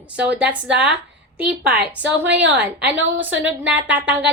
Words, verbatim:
So, that's the T part. So, ngayon, anong sunod na tatanggal